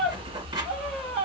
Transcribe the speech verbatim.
(no speech)